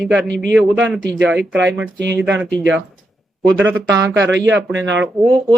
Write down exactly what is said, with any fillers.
ਕਰਨੀ ਵੀ ਉਹਦਾ ਨਤੀਜਾ, ਇਹ ਕਲਾਈਮੇਟ ਚੇਂਜ ਦਾ ਨਤੀਜਾ ਕੁਦਰਤ ਤਾਂ ਕਰ ਰਹੀ ਆ ਆਪਣੇ ਨਾਲ। ਉਹ